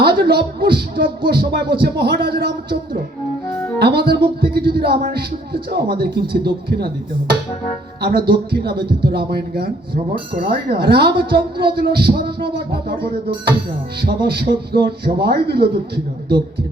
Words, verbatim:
আজ লবকুশ যজ্ঞ সবাই বলছে মহারাজ রামচন্দ্র আমাদের মুখ থেকে যদি রামায়ণ শুনতে চাও আমাদের কিছু দক্ষিণা দিতে হবে। আমরা দক্ষিণা ব্যতীত রামায়ণ গান শ্রবণ করাই না। রামচন্দ্র দিল স্বর্ণ বাটা করে দক্ষিণা, সভাসদগণ সবাই দিল দক্ষিণা দক্ষিণা